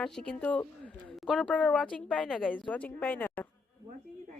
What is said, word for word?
আসি কিন্তু কোনো প্রকার ওয়াচিং পাই না গাইজ, ওয়াচিং পাই না।